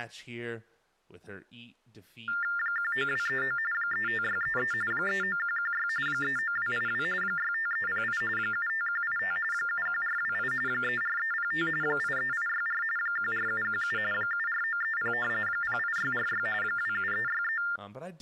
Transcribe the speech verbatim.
match here with her eat, defeat finisher. Rhea then approaches the ring, teases getting in, but eventually backs off. Now this is going to make even more sense later in the show. I don't want to talk too much about it here, um, but I